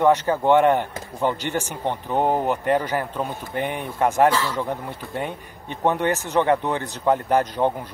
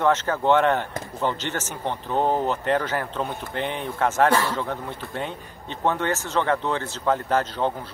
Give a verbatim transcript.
Eu acho que agora o Valdívia se encontrou, o Otero já entrou muito bem, o Casares vem jogando muito bem, e quando esses jogadores de qualidade jogam juntos,